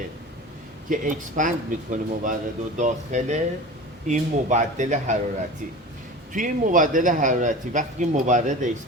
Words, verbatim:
که اکسپند میکنه مورد و داخل این مبدل حرارتی. توی این مبدل حرارتی وقتی که مورد